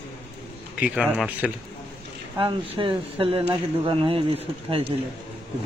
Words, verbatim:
কি কারণ মারছিল? ছেলে নাকি দোকান হয়ে বিস্কুট খাইছিল।